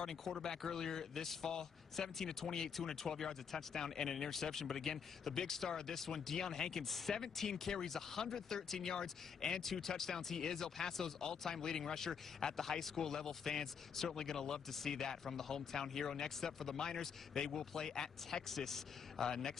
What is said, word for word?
starting quarterback earlier this fall, seventeen to twenty-eight, two hundred twelve yards, a touchdown, and an interception. But again, the big star of this one, Deion Hankins, seventeen carries, one hundred thirteen yards, and two touchdowns. He is El Paso's all-time leading rusher at the high school level. Fans certainly going to love to see that from the hometown hero. Next up for the Miners, they will play at Texas uh, next